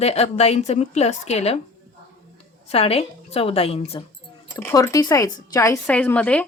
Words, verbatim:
ते अर्धा इंच मी प्लस केलं, साडे चौदा इंच. तर फोर्टी साईज चाळीस साईजमध्ये